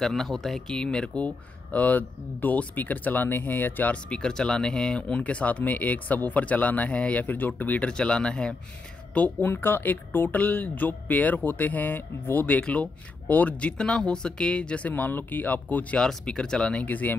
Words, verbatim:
करना होता है कि मेरे को दो स्पीकर चलाने हैं या चार स्पीकर चलाने हैं, उनके साथ में एक सबवूफर चलाना है या फिर जो ट्वीटर चलाना है, तो उनका एक टोटल जो पेयर होते हैं वो देख लो। और जितना हो सके, जैसे मान लो कि आपको चार स्पीकर चलाने हैं किसी